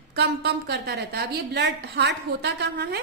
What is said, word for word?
कम pump करता रहता है। अब ये ब्लड हार्ट होता कहाँ है,